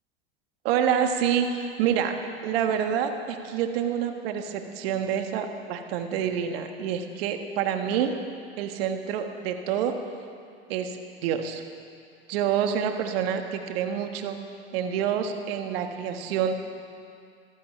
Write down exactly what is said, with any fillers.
Hola, sí, mira, la verdad es que yo tengo una percepción de esa bastante divina y es que para mí el centro de todo es Dios. Yo soy una persona que cree mucho en Dios, en la creación